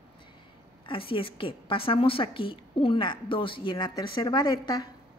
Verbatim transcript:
Así es que pasamos aquí una, dos y en la tercera vareta